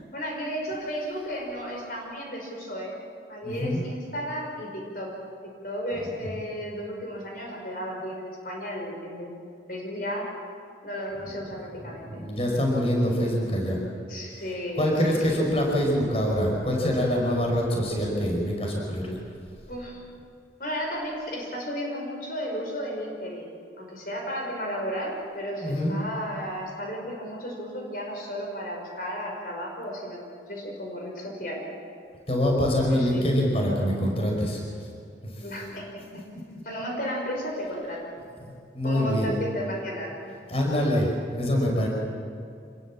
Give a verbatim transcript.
Bueno, aquí de hecho Facebook eh, no está muy en desuso, ¿eh? Aquí es Ujú. Instagram y TikTok. TikTok este dos últimos años ha pegado aquí en España el, el boom. Facebook ya no, no se usa prácticamente. Ya está muriendo Facebook allá. Sí, ¿Cuál crees sí. que supla Facebook ahora? ¿Cuál será la nueva red social que venga a suplirla? Uf. Bueno, ahora también se está subiendo mucho el uso de LinkedIn, aunque sea para tema laboral, pero se Ujú. está, está creciendo mucho su uso ya no solo para buscar trabajo, sino pues eso, como red social. Te voy a pasar mi Sí, sí. LinkedIn para que me contrates. Cuando monte la empresa te contrato. Muy Como contrato bien. internacional. Ándale, eso me parece.